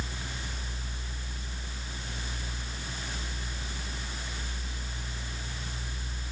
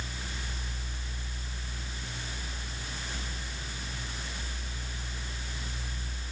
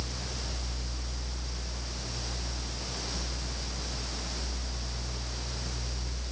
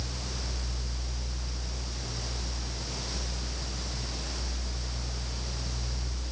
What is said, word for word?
(no speech)